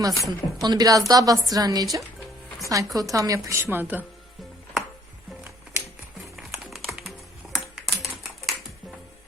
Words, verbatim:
Yapmasın. Onu biraz daha bastır anneciğim. Sanki o tam yapışmadı.